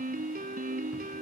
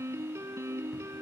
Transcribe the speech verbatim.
(no speech)